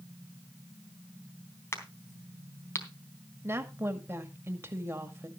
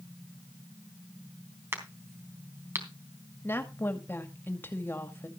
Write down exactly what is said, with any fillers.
Nap went back into the office.